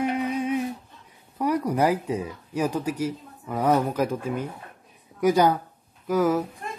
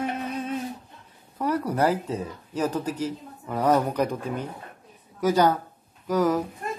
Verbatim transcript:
可愛くないって。いや、撮ってき。ほら、あ、もう一回撮ってみ。くーちゃん。くー。